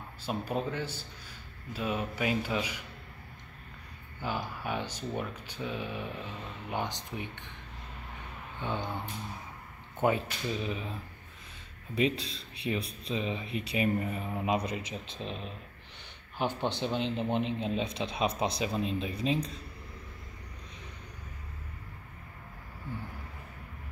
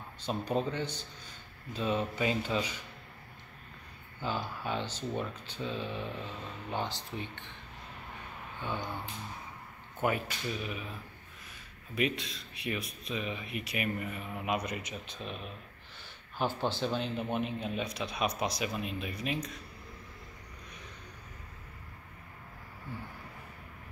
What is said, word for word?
some progress. The painter uh, has worked uh, last week um, quite uh, a bit. He used uh, he came uh, on average at uh, half past seven in the morning and left at half past seven in the evening.